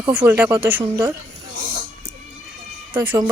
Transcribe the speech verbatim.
দেখো ফুলটা কত সুন্দর। তো